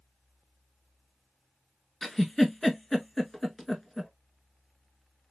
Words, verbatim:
(no speech)